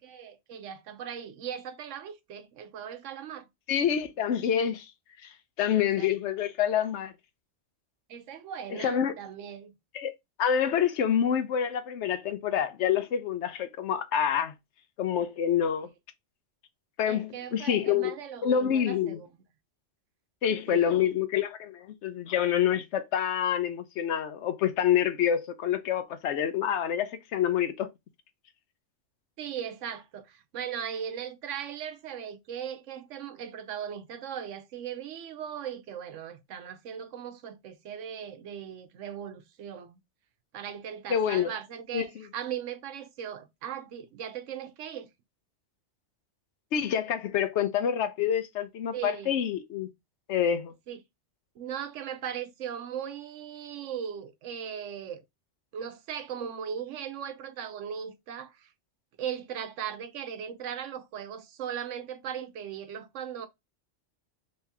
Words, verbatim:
que, que ya está por ahí. ¿Y esa te la viste? El juego del calamar. Sí, también. También vi el juego del calamar. Esa es buena me, también. A mí me pareció muy buena la primera temporada. Ya la segunda fue como, ah, como que no. Fue, es que fue sí, como más de lo, lo mismo. La segunda. Sí, fue lo mismo que la primera. Entonces ya uno no está tan emocionado o pues tan nervioso con lo que va a pasar. Ya es como, ah, ahora ya sé que se van a morir todos. Sí, exacto. Bueno, ahí en el tráiler se ve que, que este, el protagonista todavía sigue vivo y que, bueno, están haciendo como su especie de, de revolución para intentar bueno. salvarse. Que sí, sí. A mí me pareció, ah, ya te tienes que ir. Sí, ya casi, pero cuéntame rápido esta última sí. parte y, y te dejo. Sí, no, que me pareció muy, eh, no sé, como muy ingenuo el protagonista. El tratar de querer entrar a los juegos solamente para impedirlos cuando